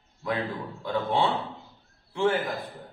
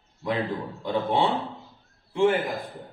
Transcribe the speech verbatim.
one into one और upon two ए का square